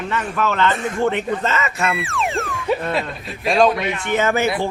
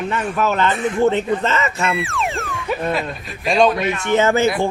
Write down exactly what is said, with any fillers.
นั่งเฝ้าร้านไม่พูดให้กูซักคำเออแต่เราไม่เชียร์ไม่คง